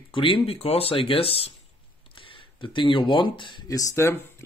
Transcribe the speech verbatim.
green because I guess the thing you want is the